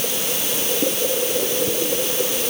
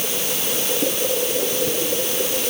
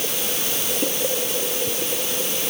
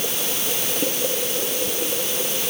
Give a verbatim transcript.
(no speech)